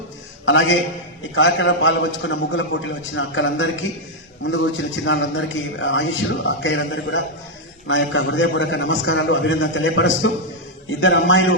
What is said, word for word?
అలాగే ఈ కార్యక్రమం పాల్పంచుకున్న ముగ్గుల పోటీలో వచ్చిన అక్కలందరికీ, ముందుకు వచ్చిన చిన్నాళ్ళందరికీ, ఆయుష్లు అక్కయ్యలందరికీ కూడా నా యొక్క హృదయపూర్వక నమస్కారాలు, అభినందన తెలియపరుస్తూ, ఇద్దరు అమ్మాయిలు